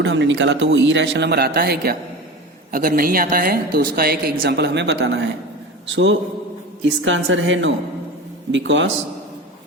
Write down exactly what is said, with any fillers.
हमने निकाला तो वो इरेशनल नंबर आता है क्या? अगर नहीं आता है तो उसका एक एग्जाम्पल हमें बताना है। सो so, इसका आंसर है नो, बिकॉज